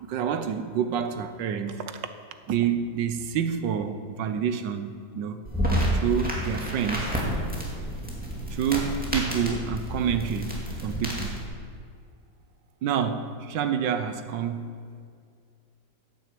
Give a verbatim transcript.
because I want to go back to our parents. They they seek for validation, you know, through their friends, through people and commentary from people. Now, social media has come